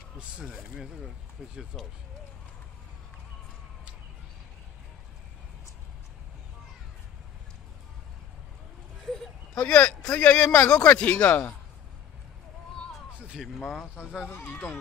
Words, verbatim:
不是呢，有没有这个飞机的造型？它越它越来越慢，快快停啊！是停吗？它它是移动。